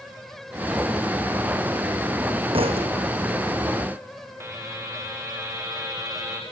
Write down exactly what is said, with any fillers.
(no speech)